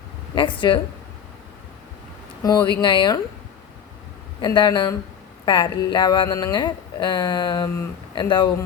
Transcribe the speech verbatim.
next moving ion എന്താണ് parallel ആവാന്നുണ്ടെങ്കിൽ എന്താവും